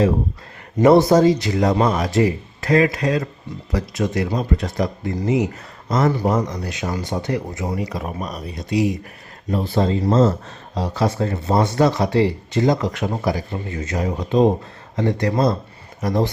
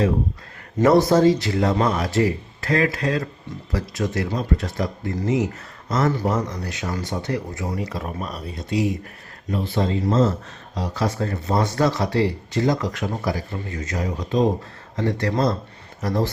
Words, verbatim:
નવસારી જિલ્લામાં આજે ઠેર ઠેર પંચોતેરમાં પ્રજાસત્તાક દિનની આન બાન અને શાન સાથે ઉજવણી કરવામાં આવી હતી. નવસારીમાં ખાસ કરીને વાંસદા ખાતે જિલ્લા કક્ષાનો કાર્યક્રમ યોજાયો હતો અને તેમાં નવસારી